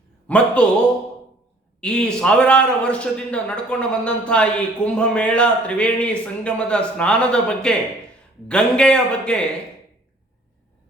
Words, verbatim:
ಮತ್ತು ಈ ಸಾವಿರಾರು ವರ್ಷದಿಂದ ನಡ್ಕೊಂಡು ಬಂದಂಥ ಈ ಕುಂಭಮೇಳ ತ್ರಿವೇಣಿ ಸಂಗಮದ ಸ್ನಾನದ ಬಗ್ಗೆ, ಗಂಗೆಯ ಬಗ್ಗೆ